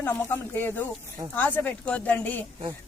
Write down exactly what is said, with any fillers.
నమ్మకం లేదు, ఆశ పెట్టుకోవద్దండి.